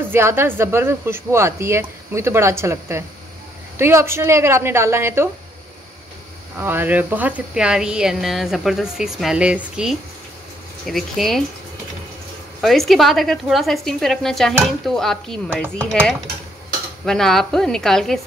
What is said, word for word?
ज़्यादा ज़बरदस्त खुशबू आती है, मुझे तो बड़ा अच्छा लगता है। तो ये ऑप्शनल है अगर आपने डालना है तो। और बहुत प्यारी एंड ज़बरदस्त सी स्मेल है इसकी, ये देखें। और इसके बाद अगर थोड़ा सा स्टीम पे रखना चाहें तो आपकी मर्ज़ी है, वरना आप निकाल के